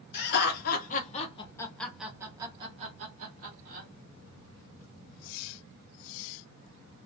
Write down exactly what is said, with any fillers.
(no speech)